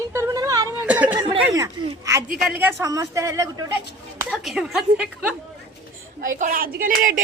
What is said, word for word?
आजिकल समस्ते गोटे गोटे आजिकल